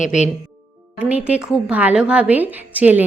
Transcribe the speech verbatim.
নেবেন। মাগনিতে খুব ভালোভাবে চেলে